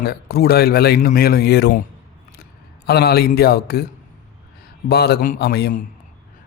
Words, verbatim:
Crude oil விலை இன்னும் மேலும் ஏறும், அதனால் இந்தியாவுக்கு பாதகம் அமையும்.